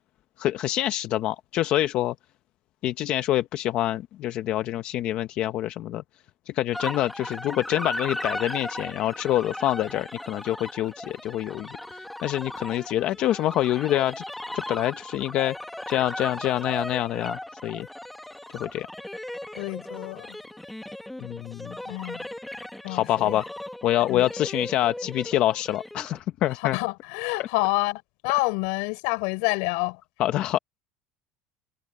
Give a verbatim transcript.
很很现实的嘛。就所以说，你之前说也不喜欢就是聊这种心理问题啊或者什么的，就感觉真的就是如果真把东西摆在面前，然后赤裸裸的放在这儿，你可能就会纠结，就会犹豫。但是你可能就觉得，哎，这有什么好犹豫的呀？这这本来就是应该这样这样这样那样那样的呀，所以就会这样。对的。嗯，好吧好吧，我要我要咨询一下 G P T 老师了。好，好啊，那我们下回再聊。好的好。